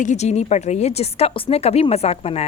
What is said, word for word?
की जीनी पड़ रही है जिसका उसने कभी मजाक बनाया।